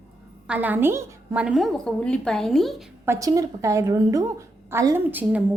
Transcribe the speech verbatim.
అలానే మనము ఒక ఉల్లిపాయని, పచ్చిమిరపకాయ రెండు, అల్లం చిన్న